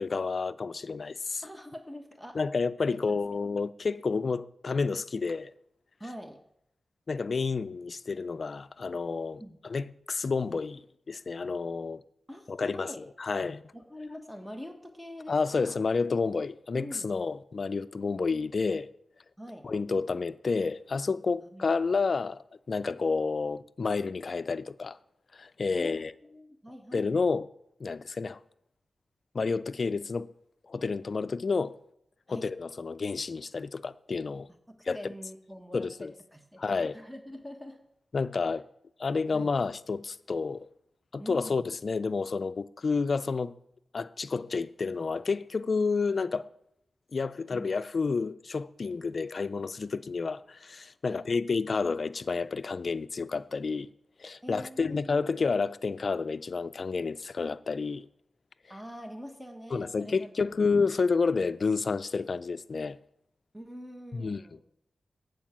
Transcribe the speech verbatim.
側かもしれないです。あ、本当ですか。あ、なんかやっぱりいいですね。こう、結構僕も食べるの好きで、はい。なんかメインにしてるのが、あの、うん。アメックスボンボイですね。あの、あ、わかります？はい。はい。わかります。あの、マリオット系でああ、そうです。すか？マリオットボンボイ。アメックスうん。のマリオットボンボイで、はい。ポイントを貯めて、あそこはい。から、なんかこう、マイルに変えたりとか、えー、えー、ホテルはいはい。の、なんですかね、マリオット系列のホテルに泊まるときの、ホテルはい。のその原資にしたりとかっていうのあ、を特やってます。典をもそうです、そうらったりとです。かして。はい。なんか、あれがはい。まあ一つと、あとはそううん。ですね、でもその僕がその、あっちこっち行ってるのは、結局、なんか、ヤフー、例えばヤうん。フーショッピングで買い物するときには、なんかはい。ペイペイカードが一番やっぱり還元率良かったり、え楽天で買うー、ときは楽天カードが一番還元率高かったり、ああ、ありますよね。そうなんですよ。結それぞれ。局、そういうところで分散してる感じですね。うーうん。ん。